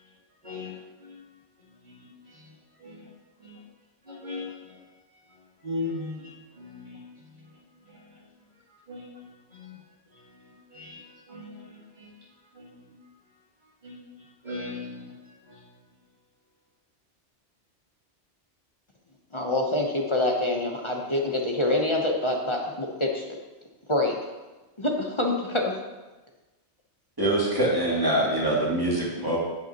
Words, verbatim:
Uh, well, thank you for that, Daniel. I didn't get to hear any of it, but, but it's great. It was, and uh, you know, the music, well,